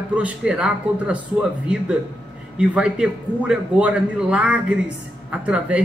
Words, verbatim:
prosperar contra a sua vida e vai ter cura agora, milagres através